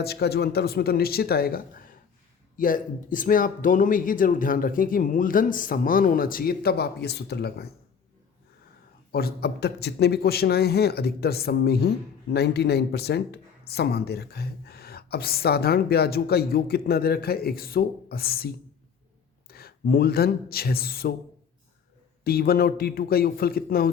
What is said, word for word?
आज का जो अंतर उसमें तो निश्चित आएगा, या इसमें आप दोनों में ये जरूर ध्यान रखें कि मूलधन समान होना चाहिए, तब आप ये सूत्र लगाएं। और अब तक जितने भी क्वेश्चन आए हैं अधिकतर सब में ही निन्यानवे परसेंट समान दे रखा है। अब साधारण ब्याजों का योग कितना दे रखा है, एक सौ अस्सी, मूलधन छह सौ, टी वन और टी टू का योगफल कितना हो